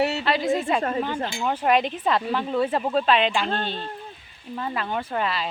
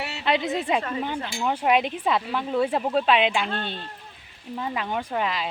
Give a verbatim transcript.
আৰু কিমান ডাঙৰ চৰাই দেখিছা, তোমাক লৈ যাবগৈ পাৰে দাঙি, ইমান ডাঙৰ চৰাই।